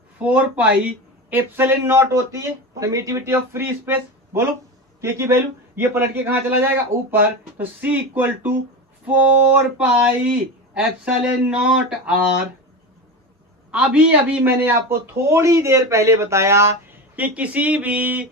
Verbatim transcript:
Four pi epsilon not होती है permittivity of free space. बोलो के की वैल्यू, ये पलट के कहां चला जाएगा ऊपर, तो सी equal to four pi epsilon not are. अभी अभी मैंने आपको थोड़ी देर पहले बताया कि किसी भी